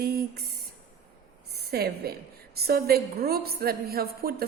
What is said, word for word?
six, seven. So the groups that we have put the